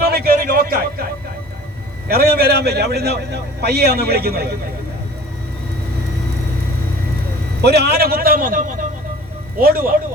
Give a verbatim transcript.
കയറി ലോക്കായി ഇറങ്ങാൻ വരാൻ വയ്യ. അവിടുന്ന് പയ്യാണ് വിളിക്കുന്നത്. ഒരു ആന കുത്താൻ വന്നു ഓടുക.